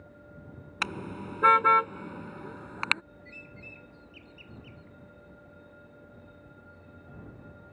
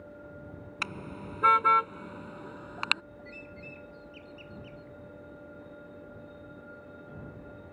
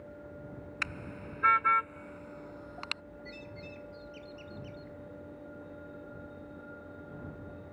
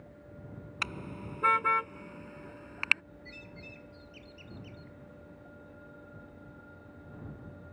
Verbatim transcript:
(no speech)